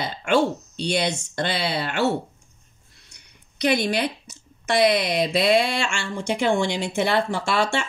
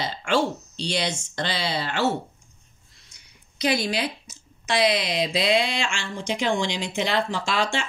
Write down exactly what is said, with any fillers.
يزرع. كلمة طابع متكونة من ثلاث مقاطع